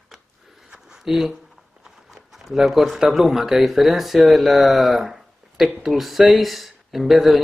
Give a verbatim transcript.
y la cortapluma, que a diferencia de la Tech Tool seis, en vez de venir